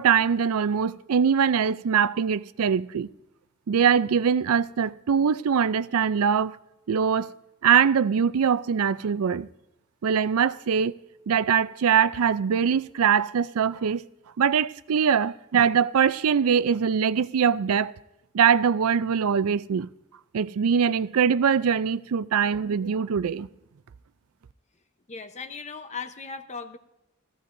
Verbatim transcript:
time than almost anyone else mapping its territory. They are giving us the tools to understand love, loss, and the beauty of the natural world. Well, I must say that our chat has barely scratched the surface, but it's clear that the Persian way is a legacy of depth that the world will always need. It's been an incredible journey through time with you today. Yes, and you know, as we have talked